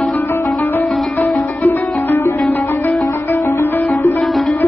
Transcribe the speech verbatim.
(no speech)